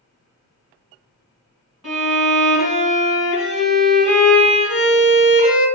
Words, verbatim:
(no speech)